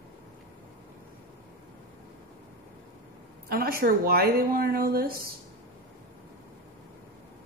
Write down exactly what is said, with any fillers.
I'm not sure why they want to know this.